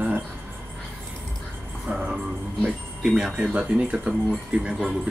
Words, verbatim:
um, tim yang hebat ini ketemu tim yang kalau gue